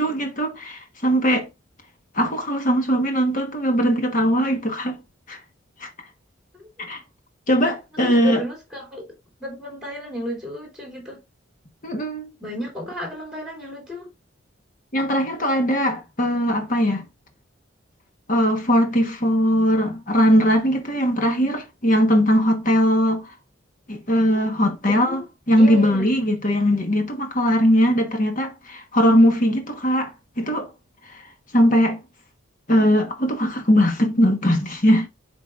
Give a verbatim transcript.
gitu, sampai aku kalau sama suami nonton tuh nggak berhenti ketawa gitu kan. Coba uh, terus kalau film Thailand yang lucu-lucu gitu. Mm-mm. Banyak kok Kak film Thailand yang lucu. Yang terakhir tuh ada uh, apa ya? Uh, forty four Run Run gitu yang terakhir, yang tentang hotel uh, hotel yang yeah. dibeli gitu, yang dia tuh makelarnya dan ternyata horror movie gitu Kak. Itu sampai uh, aku tuh kakak banget nontonnya.